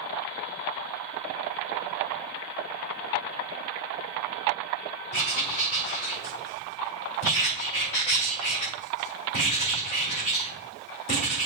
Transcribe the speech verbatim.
(no speech)